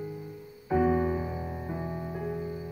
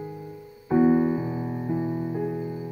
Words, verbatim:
(no speech)